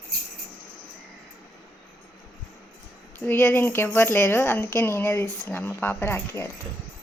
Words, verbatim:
Video దీనికి ఎవ్వరు లేరు, అందుకే నేనే తీస్తున్నా. మా పాప రాఖీ కడుతుంది.